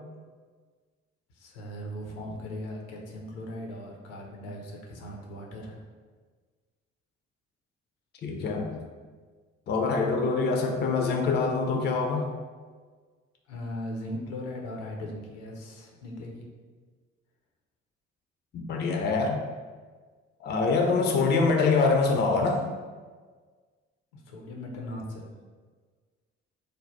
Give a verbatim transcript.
Sir वो form करेगा calcium chloride और कार्बन डाइऑक्साइड के साथ वाटर। ठीक है, तो अगर हाइड्रोक्लोरिक एसिड पे मैं जिंक डाल दूं तो क्या होगा? जिंक क्लोराइड और हाइड्रोजन की गैस निकलेगी। बढ़िया है यार। आ, यार तुमने सोडियम मेटल के बारे में सुना होगा ना? सोडियम मेटल, हाँ सर।